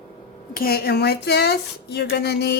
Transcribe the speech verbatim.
Okay, and with this, you're going to need